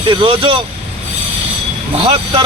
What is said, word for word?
ఈరోజు మహత్తర